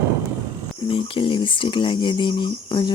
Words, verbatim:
মেয়েকে লিপস্টিক লাগিয়ে দিইনি, ওই